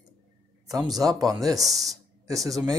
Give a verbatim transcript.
Thumbs up on this. This is amazing.